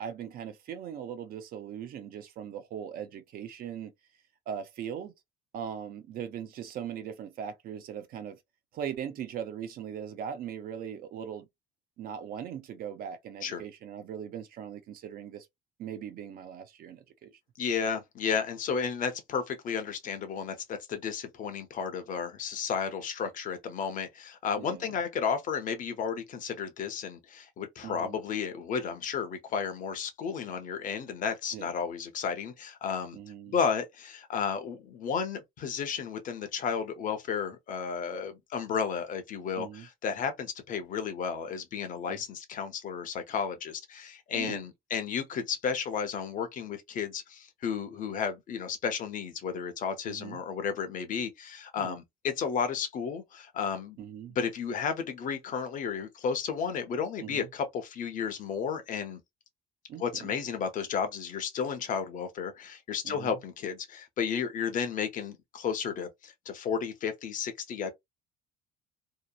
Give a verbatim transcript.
I've been kind of feeling a little disillusioned just from the whole education uh, field. Um, there have been just so many different factors that have kind of played into each other recently that has gotten me really a little not wanting to go back in Sure. education. And I've really been strongly considering this maybe being my last year in education. Yeah, yeah, and so and that's perfectly understandable, and that's that's the disappointing part of our societal structure at the moment. Uh, one thing Yeah. I could offer, and maybe you've already considered this, and it would hmm probably it would, I'm sure, require more schooling on your end, and that's not Yeah. always exciting. Um, hmm but uh, w- one position within the child welfare uh, umbrella, if you will, hmm that happens to pay really well is being a Yeah. licensed counselor or psychologist, Mm. and and you could specialize on working with kids who who have you know special needs, whether it's autism or, hmm or whatever it may be. Yeah. Um, it's a lot of school, um, hmm but if you have a degree currently or you're close to one, it would only be a hmm couple few years more. And what's Okay. amazing about those jobs is you're still in child welfare, you're still hmm helping kids, but you're, you're then making closer to to forty, fifty, sixty,